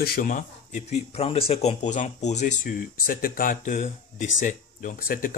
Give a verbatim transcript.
ce schéma et puis prendre ces composants posés sur cette carte d'essai. Donc cette